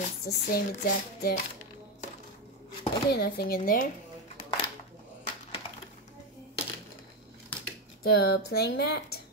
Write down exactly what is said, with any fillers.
It's the same exact deck. Okay, nothing in there. The playing mat.